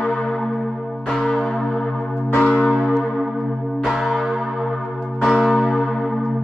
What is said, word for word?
(no speech)